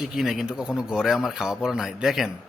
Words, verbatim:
কিনে কিন্তু কখনো ঘরে আমার খাওয়া পড়া নাই। দেখেন